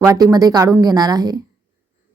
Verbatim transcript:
वाटीमध्ये काढून घेणार आहे.